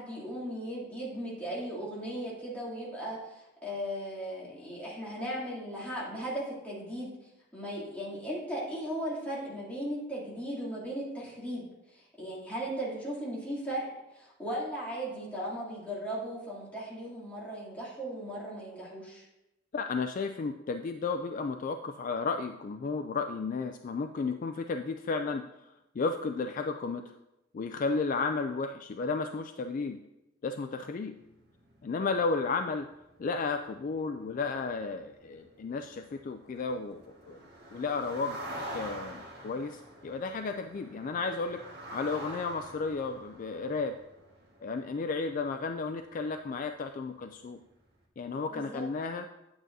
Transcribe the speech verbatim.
يقوم يدمج اي اغنيه كده ويبقى آه احنا هنعمل بهدف التجديد. ما يعني انت ايه هو الفرق ما بين التجديد وما بين التخريب؟ يعني هل انت بتشوف ان في فرق ولا عادي طالما بيجربوا فمتاح ليهم مرة ينجحوا ومرة ما ينجحوش؟ لا، انا شايف ان التجديد ده بيبقى متوقف على رأي الجمهور ورأي الناس. ما ممكن يكون في تجديد فعلا يفقد للحاجة قيمتها ويخلي العمل وحش، يبقى ده ما اسموش تجديد، ده اسمه تخريب. انما لو العمل لقى قبول ولقى الناس شافته وكده و- ولقى رواج آه، كويس، يبقى ده حاجة تجديد. يعني انا عايز اقول لك على اغنية مصرية براب، يعني امير عيد لما غنى اغنية كان لك معايا بتاعت ام كلثوم، يعني هو كان بالظبط. غناها